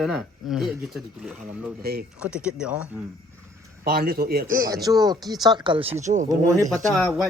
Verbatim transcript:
na. E git cha dikile hangam lo de. Hey, ko tikit de oh. Pan ni so e. E chu ki chat kal si chu. Bo he pata white